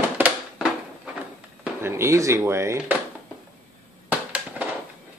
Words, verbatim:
An easy way